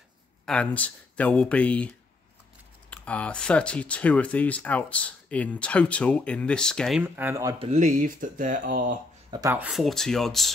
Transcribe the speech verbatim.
and there will be uh, thirty-two of these out in total in this game, and I believe that there are about forty odds